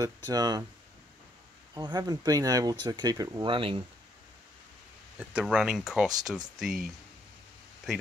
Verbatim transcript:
But uh, I haven't been able to keep it running at the running cost of the